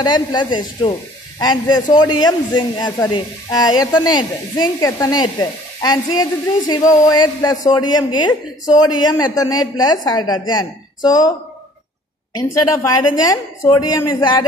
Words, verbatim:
n plus H two, and the sodium zinc, uh, sorry, uh, ethanate, zinc ethanate, and C H three C O O H plus sodium gives sodium ethanate plus hydrogen. So instead of hydrogen, sodium is added.